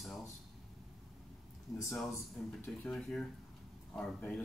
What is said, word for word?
cells. And the cells in particular here are beta